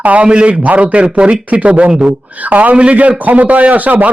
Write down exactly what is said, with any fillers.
আওয়ামী লীগ ভারতের পরীক্ষিত বন্ধু। আওয়ামী লীগের ক্ষমতায় আসা